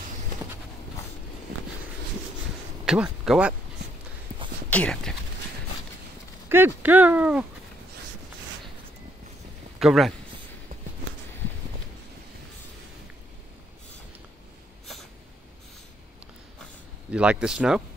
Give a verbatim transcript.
Come on, go up. Get up there. Good girl. Go run. You like the snow?